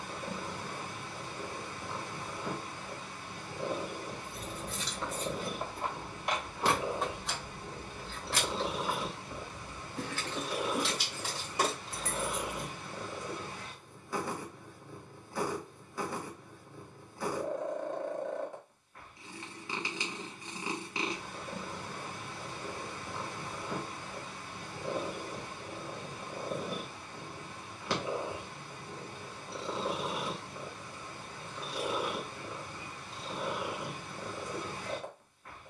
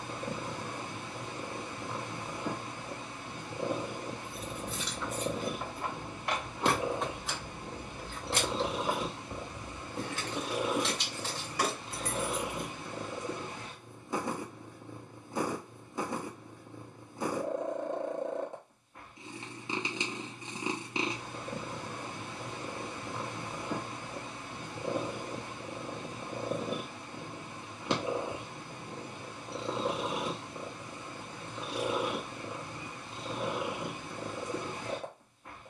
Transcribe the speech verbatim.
(no speech)